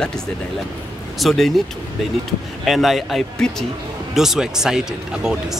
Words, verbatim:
That is the dilemma. So they need to, they need to. And I, I pity those who are excited about this.